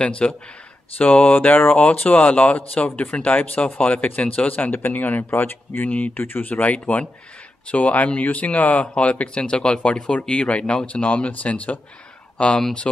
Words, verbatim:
sensor. So there are also uh, lots of different types of Hall effect sensors, and depending on your project you need to choose the right one. So I'm using a Hall effect sensor called forty-four E right now. It's a normal sensor. Um, so